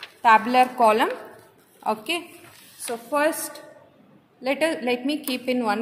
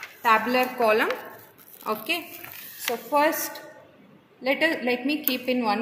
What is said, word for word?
tabular column. Okay, so first let us let me keep in one